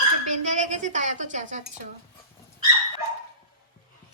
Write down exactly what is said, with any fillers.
বেঁধে রেখেছে তাই এত চেঁচাচ্ছ।